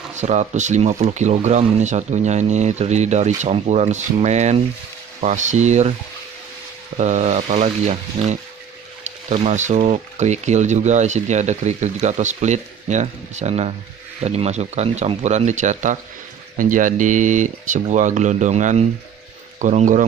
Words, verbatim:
seratus lima puluh kilogram ini satunya. Ini terdiri dari campuran semen, pasir, eh, apalagi ya, ini termasuk kerikil juga. Di sini ada kerikil juga atau split ya di sana, dan dimasukkan campuran, dicetak menjadi sebuah gelondongan gorong-gorong